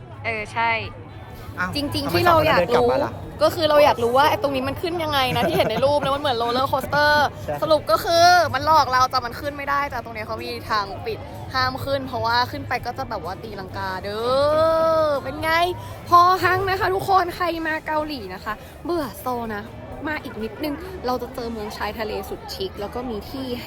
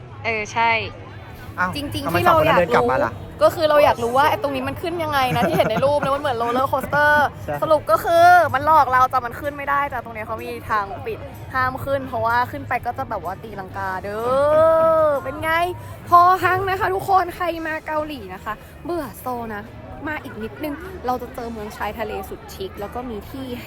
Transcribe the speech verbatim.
เออใช่จริงๆที่เราอยากรู้ก็คือเราอยากรู้ว่าไอ้ตรงนี้มันขึ้นยังไงนะที่เห็นในรูปแล้วมันเหมือนโรลเลอร์โคสเตอร์สรุปก็คือมันหลอกเราแต่มันขึ้นไม่ได้แต่ตรงนี้เขามีทางปิดห้ามขึ้นเพราะว่าขึ้นไปก็จะแบบว่าตีลังกาเด้อเป็นไงพอฮังนะคะทุกคนใครมาเกาหลีนะคะเบื่อโซนะมาอีกนิดนึงเราจะเจอเมืองชายทะเลสุดชิคแล้วก็มีที่